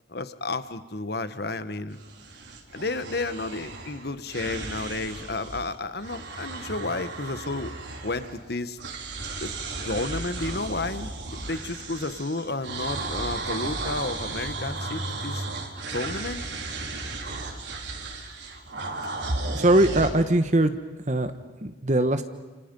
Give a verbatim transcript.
It was awful to watch, right? I mean, they they are not in, in good shape nowadays. Uh, I, I, I'm not I'm not sure why Cruz Azul went with this uh, tournament. Do you know why they choose Cruz Azul and not uh, Toluca or American City this tournament? Sorry, uh, I didn't hear uh, the last